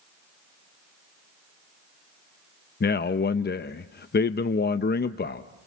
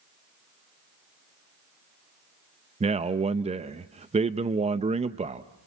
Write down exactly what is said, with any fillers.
Now one day they had been wandering about,